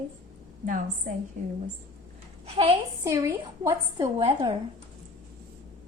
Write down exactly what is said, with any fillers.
Now say who was. Hey Siri, what's the weather?